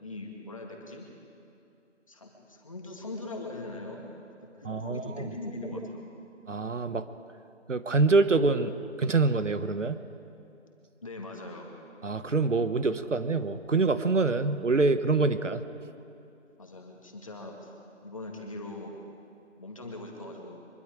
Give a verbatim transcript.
이 뭐라 해야 되지? 삼 삼두 삼두라고 해야 되나요? 그게 좀 어. 느끼는 것 같아요. 아 막 그 관절 쪽은 괜찮은 거네요 그러면? 네 맞아요. 아 그럼 뭐 문제 없을 것 같네요 뭐. 근육 아픈 거는 원래 그런 거니까. 맞아요. 진짜 이번을 계기로 몸짱 되고 싶어 가지고